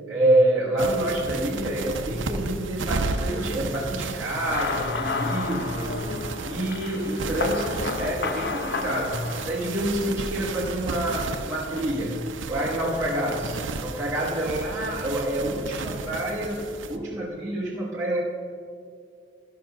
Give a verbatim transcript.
É, lá no norte da ilha é bem comum ter bastante, é, bastante carro, e o trânsito é bem complicado. Daí digamos que a gente queira fazer uma, uma trilha, lá em Alfragados. Alfragados é, lá, é a última praia, última trilha, última praia